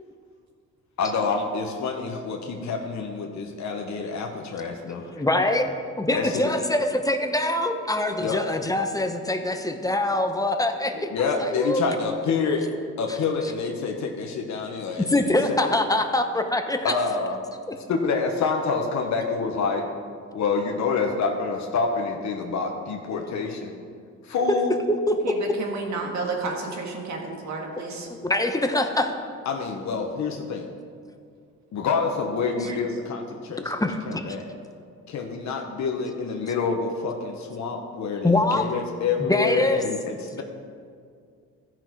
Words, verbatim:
Although it's funny what keep happening with this alligator Alcatraz stuff. Right? Did the judge says to take it down? I heard the yep. judge, judge says to take that shit down, boy. Yeah, like, they be trying to appear, appeal it, and they say take that shit down. You know, right. Uh, stupid ass Santos come back and was like, well, you know that's not going to stop anything about deportation. Fool. Okay, but can we not build a concentration camp in Florida, please? Right? I mean, well, here's the thing. Regardless of where we build the concentration camp, can we not build it in the middle of a fucking swamp where there's gators everywhere? Gators?